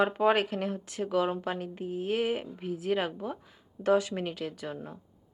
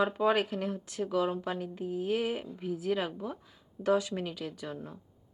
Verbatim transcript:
তারপর এখানে হচ্ছে গরম পানি দিয়ে ভিজিয়ে রাখবো দশ মিনিটের জন্য।